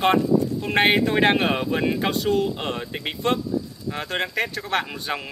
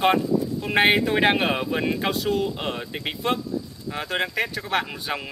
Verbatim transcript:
con, hôm nay tôi đang ở vườn cao su ở tỉnh Bình Phước. à, Tôi đang test cho các bạn một dòng